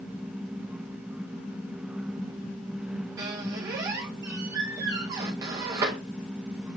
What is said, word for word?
(no speech)